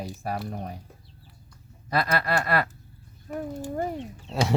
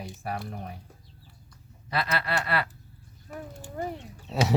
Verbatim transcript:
สามหน่วยอ่ะอ่ะอ่ะอ่ะ